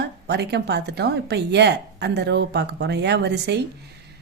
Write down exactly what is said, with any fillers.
வரைக்கும் பார்த்துட்டோம். இப்போ ஏ அந்த ரோவை பார்க்க போகிறோம். ஏ வரிசை